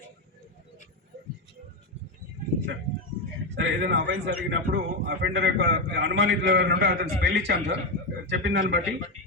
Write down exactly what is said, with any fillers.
సరే, ఏదైనా అఫెన్స్ జరిగినప్పుడు అఫెండర్ యొక్క అనుమానితులు ఎవరైనా ఉంటే అతను స్పెల్ ఇచ్చాం సార్, చెప్పిన దాన్ని బట్టి